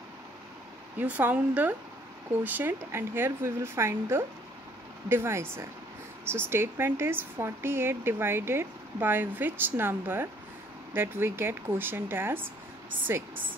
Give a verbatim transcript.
You found the quotient and here we will find the divisor. So statement is forty-eight divided by which number, that we get quotient as six.